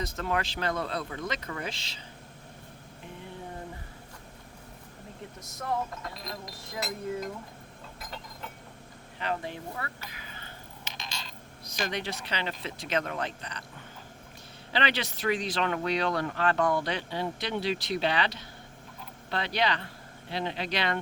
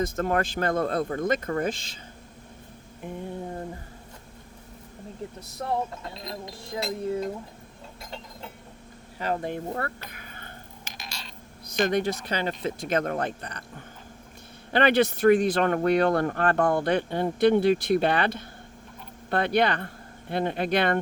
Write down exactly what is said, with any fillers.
Is the marshmallow over licorice. And let me get the salt and I will show you how they work. So they just kind of fit together like that. And I just threw these on the wheel and eyeballed it and didn't do too bad. But yeah, and again,